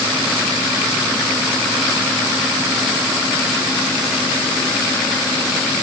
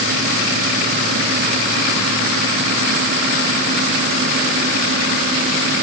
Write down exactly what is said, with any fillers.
(no speech)